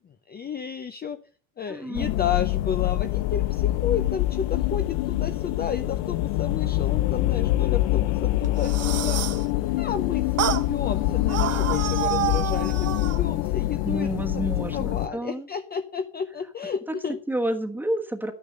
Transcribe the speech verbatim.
И ещё, э, еда ж была, водитель психует, там чё-то ходит туда-сюда, из автобуса вышел, там, знаешь, вдоль автобуса туда-сюда. А мы смеёмся, наверно, ещё больше его раздражали. Мы смеёмся, еду Ну, эту возможно, конфисковали. да. А когда, кстати, у вас был сопро